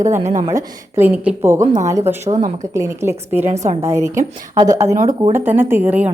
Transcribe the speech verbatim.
തന്നെ നമ്മൾ ക്ലിനിക്കിൽ പോകും. നാല് വർഷവും നമുക്ക് ക്ലിനിക്കൽ എക്സ്പീരിയൻസ് ഉണ്ടായിരിക്കും. അത് അതിനോട് കൂടെ തന്നെ തിയറി